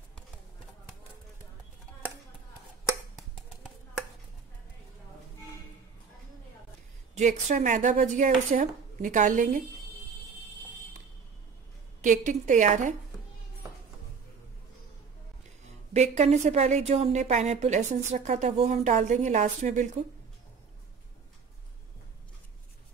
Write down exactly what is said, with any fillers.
जो एक्स्ट्रा मैदा बच गया है उसे हम निकाल लेंगे। केक टिन तैयार है। बेक करने से पहले जो हमने पाइनएप्पल एसेंस रखा था वो हम डाल देंगे लास्ट में बिल्कुल।